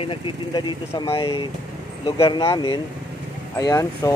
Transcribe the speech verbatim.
Nagtitinda dito sa may lugar namin. Ayan, so